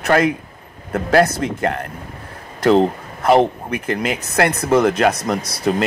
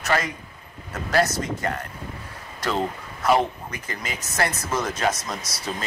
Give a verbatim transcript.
try the best we can to how we can make sensible adjustments to make